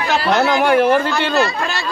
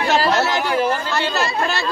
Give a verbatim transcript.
ఎవరు